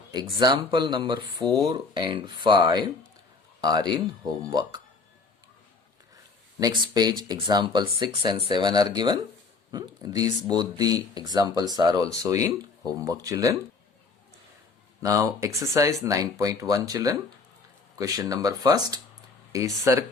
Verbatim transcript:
Example number four and five are in homework. Next page, example six and seven are given. Hmm? These both the examples are also in homework, children. Now exercise nine point one, children. Question number first. A circle